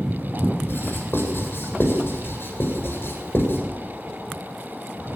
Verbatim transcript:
(no speech)